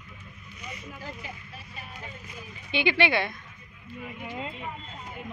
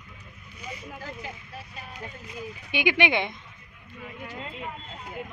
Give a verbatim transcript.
ये कितने का है?